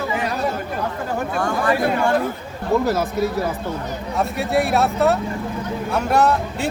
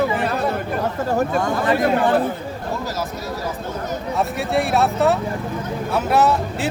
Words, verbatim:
রাস্তাটা হচ্ছে বলবেন আজকের এই যে রাস্তা আজকে যে এই রাস্তা আমরা